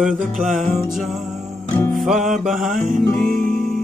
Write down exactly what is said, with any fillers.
The clouds are far behind me.